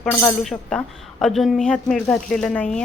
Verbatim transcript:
पण घालू शकता। अजून मी ह्यात मीठ घातलेलं नाही आहे।